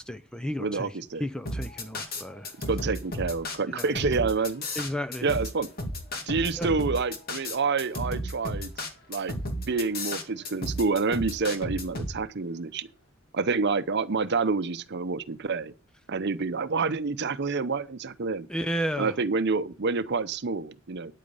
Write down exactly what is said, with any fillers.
stick, but he got With taken. He got taken off though. Got taken care of quite quickly, yeah, man. Exactly. Yeah, it's fun. Do you still like? I mean, I I tried like being more physical in school, and I remember you saying like even like the tackling was an issue. I think like I, my dad always used to come and watch me play, and he'd be like, "Why didn't you tackle him? Why didn't you tackle him?" Yeah. And I think when you're when you're quite small, you know,